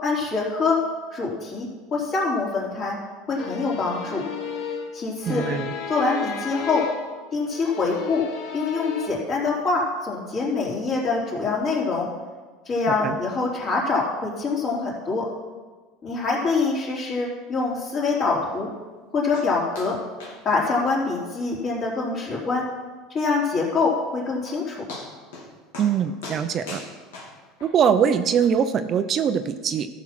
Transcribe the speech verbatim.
按学科、主题或项目分开会很有帮助。其次，嗯做完笔记后，定期回顾，并用简单的话总结每一页的主要内容，这样以，OK，后查找会轻松很多。你还可以试试用思维导图或者表格，把相关笔记变得更直观，这样结构会更清楚。嗯，了解了。如果我已经有很多旧的笔记，